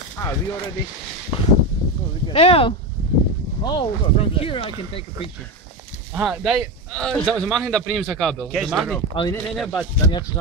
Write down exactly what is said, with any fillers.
Ah, we already... Oh, we yeah. Oh, from here I can take a picture. Aha, daj, uh, zamahni da primim sa kabel. Ali ne, ne, ne, baci, da mi ja ću